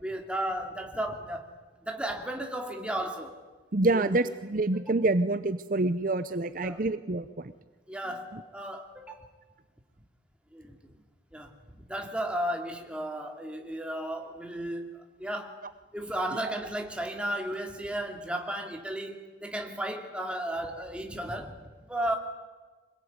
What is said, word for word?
We, the, that's the, the that's the advantage of India also. Yeah, that's like become the advantage for India also. Like I agree with your point. Yeah, uh, yeah. That's the uh, wish. Uh, uh, will yeah. If other countries like China, U S A, and Japan, Italy, they can fight uh, uh, each other. Uh,